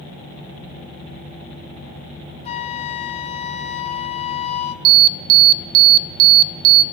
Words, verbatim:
(no speech)